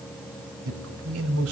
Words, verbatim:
It ilmu